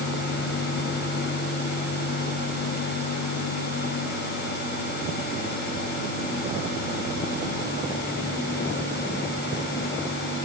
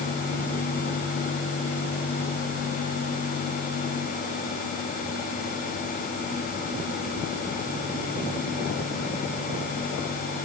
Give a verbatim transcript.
(no speech)